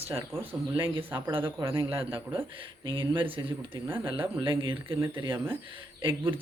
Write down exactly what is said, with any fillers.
டேஸ்ட்டாக இருக்கும். ஸோ முள்ளங்கி சாப்பிடாத குழந்தைங்களா இருந்தால் கூட நீங்கள் இந்த மாதிரி செஞ்சு கொடுத்தீங்கன்னா நல்லா முள்ளங்கி இருக்குதுன்னு தெரியாமல் எக் புர்ஜி